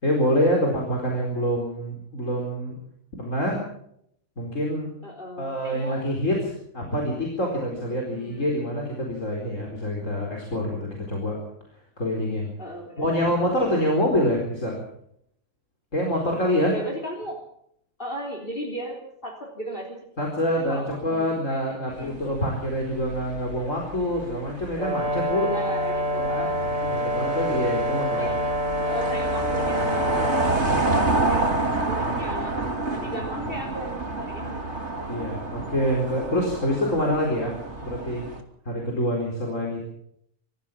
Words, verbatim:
Kayaknya boleh ya tempat makan yang belum belum pernah, mungkin Heeh. eh, yang lagi hits apa di TikTok kita bisa lihat di I G di mana kita bisa ini ya bisa kita explore gitu kita coba kelilingin. Heeh, Mau nyewa bener. motor atau nyewa mobil ya bisa? Kayak motor kali ya. Bebas sih kamu. Heeh, jadi dia sat-set gitu nggak sih? Sunset Cepet dan kalau kamu cepet, nggak nggak butuh parkirnya juga nggak nggak buang waktu segala macam ya kan macet bu. benar. Nah, macet banget tuh dia itu motor. Sering heeh, sering waktu kita uangnya nanti gak pakai aku hari itu. Iya, oke. Terus habis itu kemana lagi ya? Berarti hari kedua nih selain